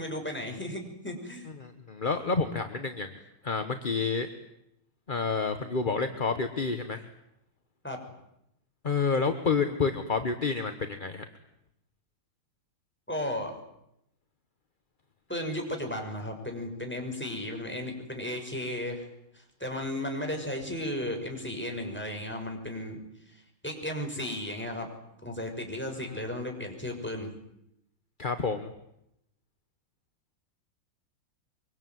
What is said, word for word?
ไม่รู้ไปไหน อืมอืมแล้วแล้วผมถามนิดนึงอย่างอ่าเมื่อกี้เอ่อคุณยูบอกเล่น Call of Duty ใช่ไหมครับเออแล้วปืนปืนของ Call of Duty เนี่ยมันเป็นยังไงฮะก็ปืนยุคปัจจุบันนะครับเป็นเป็น เอ็ม โฟร์ เป็นเอเป็น เอ เค แต่มันมันไม่ได้ใช้ชื่อ เอ็ม โฟร์ เอ วัน อะไรอย่างเงี้ยครับมันเป็น เอ็กซ์ เอ็ม โฟร์ อย่างเงี้ยครับสงสัยติดลิขสิทธิ์เลยต้องได้เปลี่ยนชื่อปืนครับผม